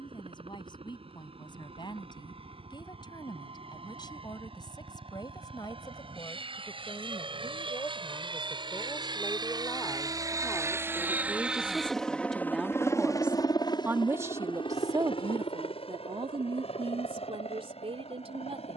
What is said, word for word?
Steve and his wife's weak point was her vanity, gave a tournament at which he ordered the six bravest knights of the court to proclaim that Queen Rosamund was the fairest lady alive. Palace where the queen assisted her to mount her horse, on which she looked so beautiful that all the new queen's splendors faded into nothing